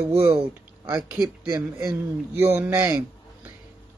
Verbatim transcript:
the world, I kept them in your name,